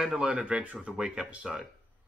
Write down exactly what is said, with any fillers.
Standalone Adventure of the Week episode.